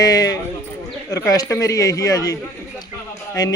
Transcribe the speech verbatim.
request ਮੇਰੀ ਇਹੀ ਆ ਜੀ, ਇੰਨੀ